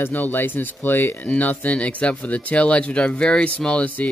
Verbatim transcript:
Has no license plate, nothing except for the taillights, which are very small to see.